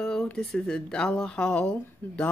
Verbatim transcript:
This is a dollar haul.